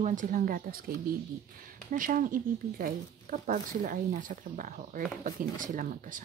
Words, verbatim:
Iwan silang gatas kay baby na siyang ibibigay kapag sila ay nasa trabaho or pag hindi sila magkasama.